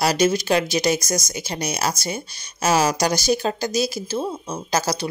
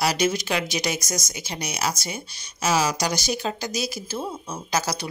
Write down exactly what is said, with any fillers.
debit card যেটা access এখানে আছে তারা সেই কার্ডটা দিয়ে কিন্তু টাকা তুলে